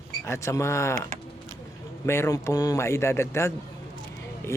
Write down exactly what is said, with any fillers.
At sa mga mayroon pong maidadagdag,